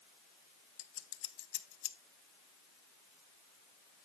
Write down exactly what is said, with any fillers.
(no speech)